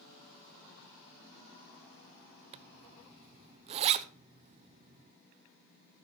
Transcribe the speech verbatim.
(no speech)